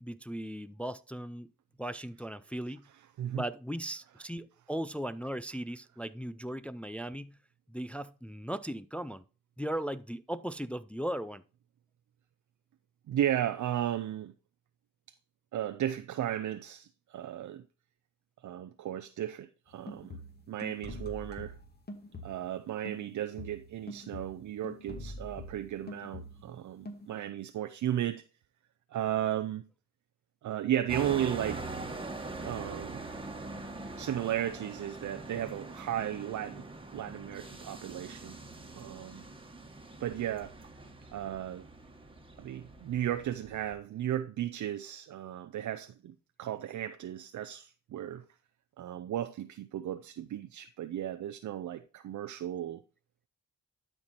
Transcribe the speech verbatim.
between Boston, Washington, and Philly. Mhm. But we s- see also another cities like New York and Miami. They have nothing in common. They are like the opposite of the other one. Yeah, um, uh, different climates. Uh, um, of course, different. Um, Miami's warmer. Uh, Miami doesn't get any snow. New York gets uh, a pretty good amount. Um, Miami's more humid. Um, uh, yeah, the only like um, similarities is that they have a high Latin Latin American population. Um, but yeah, uh, I mean, New York doesn't have New York beaches. Um, they have something called the Hamptons. That's where um, wealthy people go to the beach. But yeah, there's no like commercial